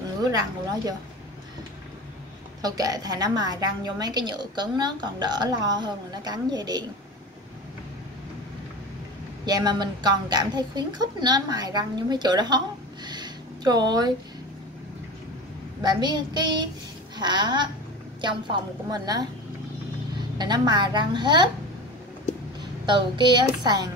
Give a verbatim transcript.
ngứa răng của nó chưa. Thôi kệ, thà nó mài răng vô mấy cái nhựa cứng nó còn đỡ lo hơn là nó cắn dây điện. Vậy mà mình còn cảm thấy khuyến khích nó mài răng như mấy chỗ đó. Trời ơi, bạn biết cái hả, trong phòng của mình á là nó mài răng hết, từ cái sàn